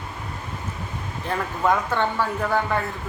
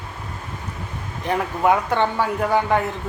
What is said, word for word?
எனக்கு வளர்த்துற அம்மா இங்கே தான்டா இருக்குது.